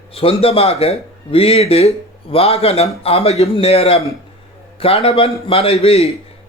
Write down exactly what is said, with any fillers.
சொந்தமாக வீடு வாகனம் அமையும் நேரம். கணவன் மனைவி